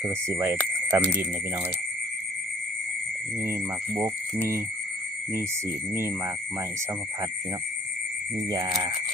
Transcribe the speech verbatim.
ก็สิไว้ตำดินนะพี่น้องเลยมีหมากบกมีมีสีมีหมากใหม่สมผัสพี่น้องมียา